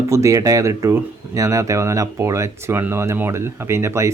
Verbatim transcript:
പുതിയ ടയർ ഇട്ടു. ഞാൻ നേരത്തെ പറഞ്ഞ അപ്പോളോ എച്ച് വൺ എന്ന് പറഞ്ഞ മോഡൽ. അപ്പോൾ ഇതിൻ്റെ പ്രൈസ്